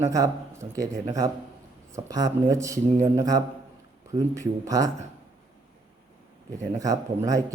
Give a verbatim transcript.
นะครับสังเกตเห็นนะครับสภาพเนื้อชิ้นเงินนะครับพื้นผิวพระเห็นนะครับผมไล่